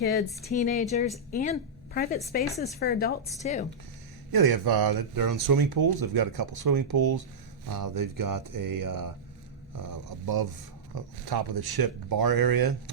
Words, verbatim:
kids, teenagers, and private spaces for adults too. Yeah, they have uh, their own swimming pools. They've got a couple swimming pools. Uh, they've got a uh, uh, above uh, top of the ship bar area